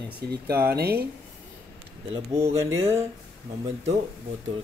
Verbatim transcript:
Silika ni kita leburkan dia membentuk botol.